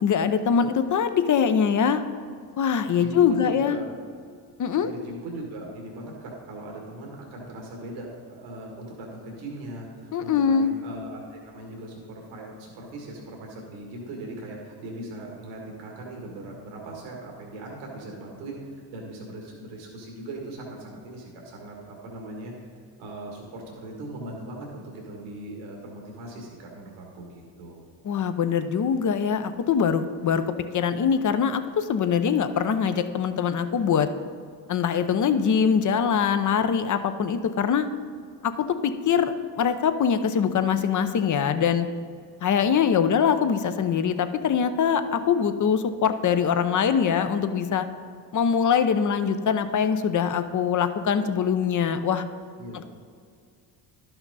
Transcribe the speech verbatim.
Nggak ada teman itu tadi kayaknya ya. Wah, iya juga ya. juga Mhm. waktu nge-gym pun juga ini banget, Kak, kalau ada teman akan terasa beda, eee, untuk datang ke gym-nya, untuk ada Mhm. eee, ada yang namanya juga supervi supervisi ya, supervisor di gym tuh, jadi kayak dia bisa ngeliatin Kakak nih beber berapa set, apa yang diangkat, bisa dibantuin dan bisa berdis berdiskusi juga itu sangat-sangat ini sih, Kak, sangat apa namanya, eee, support seperti itu membantu banget untuk kita lebih, eee, termotivasi sih, Kak, menurut aku gitu. Wah, bener juga ya. Aku tuh baru baru kepikiran ini karena aku tuh sebenarnya nggak pernah ngajak teman-teman aku buat entah itu nge-gym, jalan, lari, apapun itu karena aku tuh pikir mereka punya kesibukan masing-masing ya dan kayaknya ya udahlah aku bisa sendiri, tapi ternyata aku butuh support dari orang lain ya untuk bisa memulai dan melanjutkan apa yang sudah aku lakukan sebelumnya. Wah, Iya.